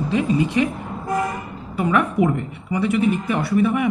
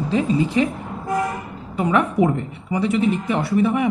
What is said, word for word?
মধ্যে লিখে তোমরা পড়বে। তোমাদের যদি লিখতে অসুবিধা হয়